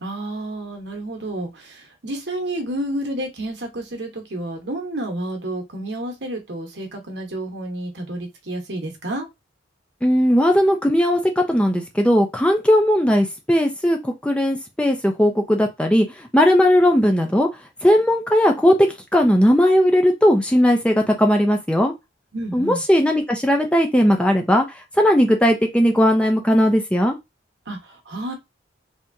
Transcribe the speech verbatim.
ああ、なるほど。実際に Google で検索するときは、どんなワードを組み合わせると正確な情報にたどり着きやすいですか？うん、ワードの組み合わせ方なんですけど、環境問題スペース国連スペース報告だったり、〇〇論文など、専門家や公的機関の名前を入れると信頼性が高まりますよ。うんうん。もし何か調べたいテーマがあれば、さらに具体的にご案内も可能ですよ。あ、はい。